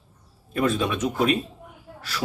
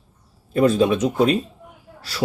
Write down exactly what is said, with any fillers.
এবার যদি আমরা যোগ করি